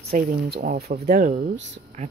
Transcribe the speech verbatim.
savings off of those. I